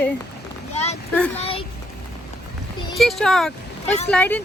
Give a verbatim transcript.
Yeah, it's like... She's shocked. Yeah. Oh, slide in.